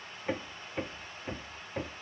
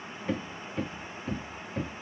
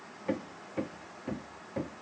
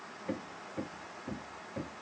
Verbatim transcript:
(no speech)